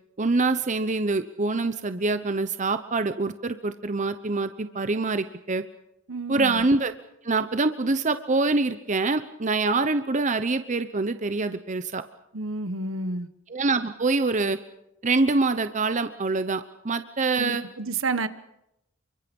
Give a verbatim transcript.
ஒண்ணா சேர்ந்து இந்த ஓணம் சத்யாக்கான சாப்பாடு ஒருத்தருக்கு ஒருத்தர் மாத்தி மாத்தி பரிமாறிக்கிட்டு, ஒரு ம். அன்பு. நான் அப்பதான் புதுசா போயிருக்கேன். நான் யாருன்னு கூட நெறைய பேருக்கு வந்து தெரியாது பெருசா. ம்ஹ்ம். ஏன்னா நான் அப்ப போய் ஒரு ரெண்டு மாத காலம் அவ்வளோதான். மத்த புது புதுசா நான்